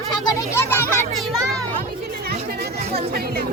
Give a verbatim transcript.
সাগরে গিয়ে দেখাচ্ছি।